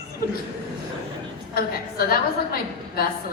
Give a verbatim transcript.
Okay, so that was like my best